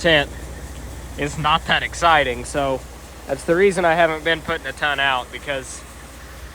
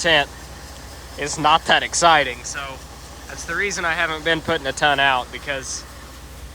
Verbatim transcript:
It's not that exciting, so that's the reason I haven't been putting a ton out, because